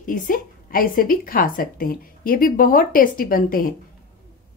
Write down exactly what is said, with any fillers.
इसे ऐसे भी खा सकते हैं। ये भी बहुत टेस्टी बनते हैं।